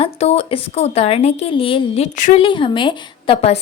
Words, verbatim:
तो इसको उतारने के लिए लिटरली हमें तपस्या